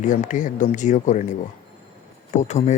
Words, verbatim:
ভলিউমটি একদম জিরো করে নিব। প্রথমে